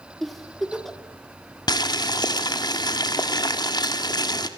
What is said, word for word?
(no speech)